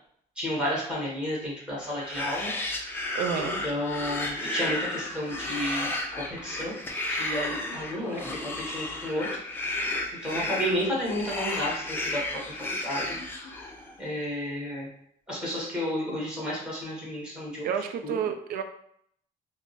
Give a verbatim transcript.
tinham várias panelinhas dentro da sala de aula. Uhum. Então, tinha muita questão de competição, que aí um, né, foi competindo com o outro. Então, eu acabei nem fazendo muitas amizades dentro da própria faculdade. É, as pessoas que eu, hoje são mais próximas de mim são de outros. Eu acho que eu tô... Eu...